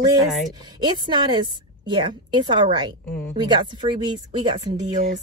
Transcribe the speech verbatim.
list. Right. It's not as, yeah, it's all right. Mm-hmm. We got some freebies. We got some deals.